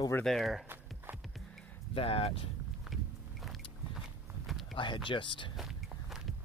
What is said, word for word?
over there that I had just